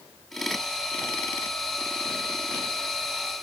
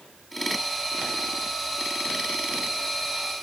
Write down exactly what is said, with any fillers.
(no speech)